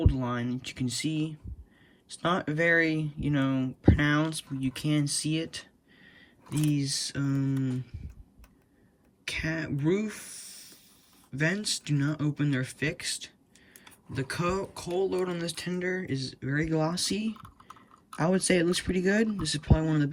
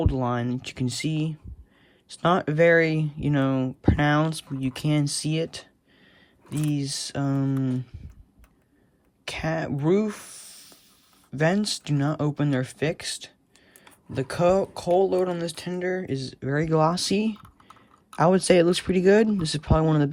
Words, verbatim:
line that you can see. It's not very, you know, pronounced, but you can see it. These um, cat roof vents do not open, they're fixed. The co coal load on this tender is very glossy. I would say it looks pretty good. This is probably one of the